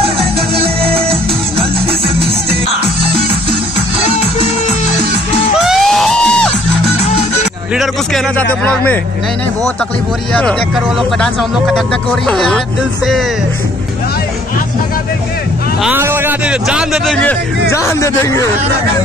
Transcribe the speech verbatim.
Leader कुछ कहना चाहते ब्लॉग में? नहीं नहीं बहुत तकलीफ हो रही है अभी देखकर वो लोग का डांस हम लोग का धक धक हो रही है दिल से। आग लगा देंगे, जान दे देंगे, जान दे देंगे।